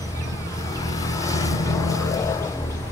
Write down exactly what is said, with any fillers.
(no speech)